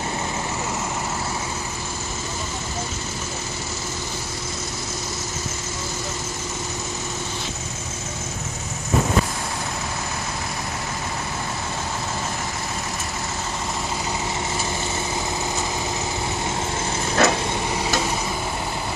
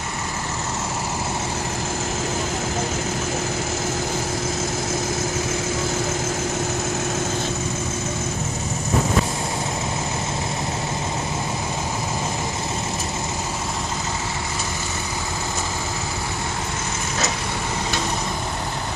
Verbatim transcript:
(no speech)